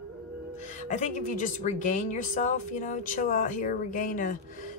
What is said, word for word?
I think if you just regain yourself, you know, chill out here, regain a